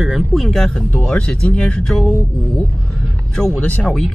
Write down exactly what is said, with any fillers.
人不应该很多，而且今天是周五，周五的下午一